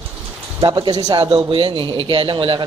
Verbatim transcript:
Dapat kasi sa adobo yan eh. Eh kaya lang wala ka